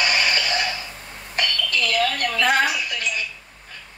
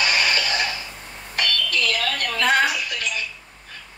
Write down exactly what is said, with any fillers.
Iya, jam nah.